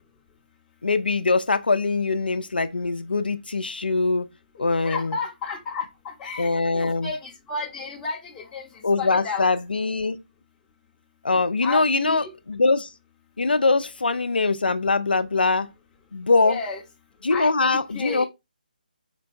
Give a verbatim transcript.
Maybe they'll start calling you names like Miss Goody Tissue, um, This um, name is funny. Imagine the name she's calling out. Oversabi. Um, you know, you know Abby. those, you know those funny names and blah blah blah. But Yes. do you know how? Do you know I K.